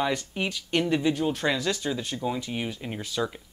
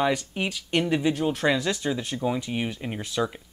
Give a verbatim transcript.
each individual transistor that you're going to use in your circuit.